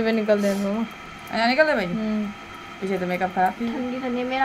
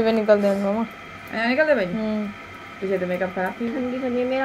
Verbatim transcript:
निकल दे मामा निकल दे भाई पीछे तो मेकअप खराब